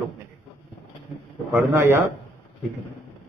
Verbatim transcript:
तो पढ़ना याद ठीक है।